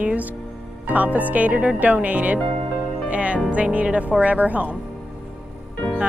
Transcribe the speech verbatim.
used, confiscated, or donated, and they needed a forever home.